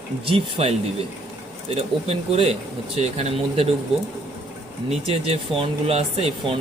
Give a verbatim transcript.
Zip file দিবে। এটা open করে হচ্ছে এখানে মধ্যে ঢুকবো, নিচে যে ফন্টগুলো আছে এই ফন্ট